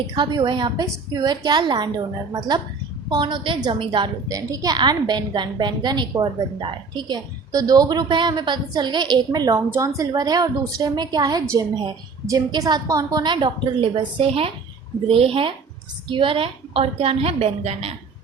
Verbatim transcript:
लिखा भी हुआ है यहाँ पे स्क्यूअर क्या है, लैंड ओनर, मतलब कौन होते हैं, जमींदार होते हैं, ठीक है। एंड बेनगन, बेनगन एक और बंदा है, ठीक है। तो दो ग्रुप है, हमें पता चल गया, एक में लॉन्ग जॉन सिल्वर है और दूसरे में क्या है, जिम है। जिम के साथ कौन कौन है, डॉक्टर लिवसे हैं, ग्रे है, स्क्यूअर है और कौन है, बेनगन है।